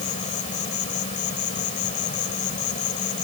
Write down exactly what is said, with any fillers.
(no speech)